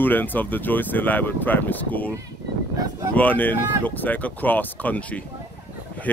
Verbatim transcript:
Students of the Joycelyn Lywood Primary School running, looks like a cross country